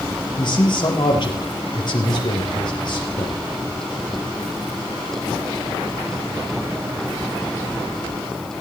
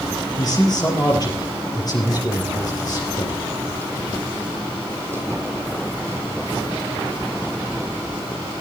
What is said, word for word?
He sees some object that's in his way towards the spring.